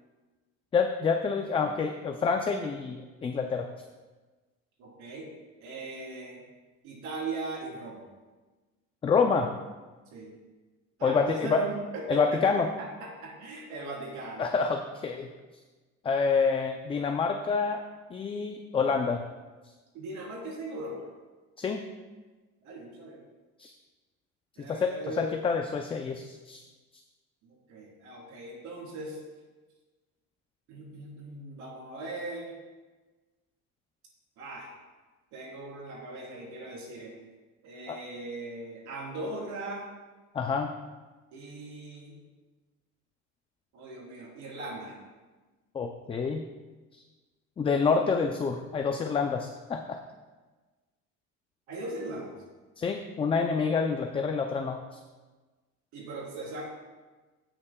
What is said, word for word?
Ya, ya te lo dije. Ah, ok. Francia y Inglaterra. Ok. Eh, Italia y Roma. Roma. Sí. O el, Vati- el Va- el Vaticano. El Vaticano. Ok. Eh, Dinamarca y Holanda. Dinamarca está en Europa. Sí, Ah, yo no sabía. sí, está, cer- está Eh, cerquita de Suecia y es. ok, ah, ok, entonces, vamos a ver. Ah, tengo uno en la cabeza que quiero decir. Eh, Andorra Ajá. y, oh Dios mío, Irlanda. Ok. Del norte o del sur. Hay dos Irlandas. Hay dos Irlandas. Sí, una enemiga de Inglaterra y la otra no. Y pero, o sea,